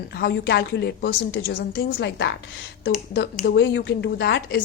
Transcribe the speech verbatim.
how you calculate percentages and things like that. The, the, the way you can do that is